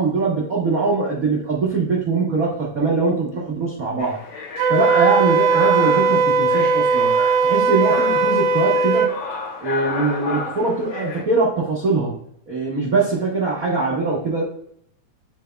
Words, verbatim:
دول بتقضي معاهم قد اللي بتقضيه في البيت وممكن اكتر كمان لو انتوا بتروحوا دروس مع بعض. فلا يعني لازم البيت ما بتتنساش اصلا، تحس ان هو في ذكريات كده من الطفوله بتبقى فاكرها بتفاصيلها، مش بس فاكرها حاجه عابره وكده.